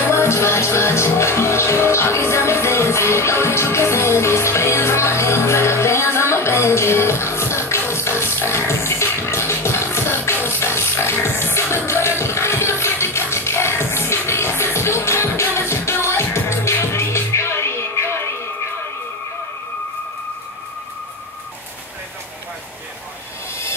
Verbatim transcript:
(no speech)